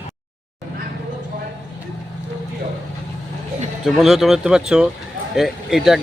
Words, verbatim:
তো বন্ধুরা তোমরা দেখতে পাচ্ছ এটা